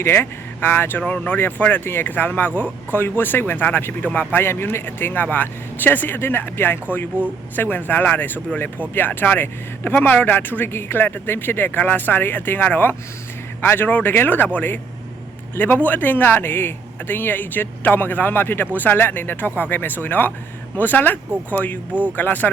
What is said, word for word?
တယ်အာကျွန်တော်တို့ Nottingham Forest အသင်းရဲ့ကစားသမားကိုခေါ်ယူဖို့စိတ်ဝင်စားတာဖြစ်ပြီးတော့မှ Bayern Munich အသင်းကပါ Chelsea အသင်းနဲ့အပြိုင်ခေါ်ယူဖို့စိတ်ဝင်စားလာတယ်ဆိုပြီးတော့လည်းဖော်ပြထားတယ်တစ်ဖက်မှာတော့ဒါ Turkey Club အသင်းဖြစ်တဲ့ Galatasaray အသင်းကတော့အာကျွန်တော်တို့တကယ်လို့ဒါပေါ့လေ Liverpool အသင်းကနေအသင်းရဲ့ Egypt တောင်မကစားသမားဖြစ်တဲ့ Mo Salah အနေနဲ့ထောက်ခွာခဲ့မယ်ဆိုရင်တော့ Mo Salah ကိုခေါ်ယူဖို့ Galatasaray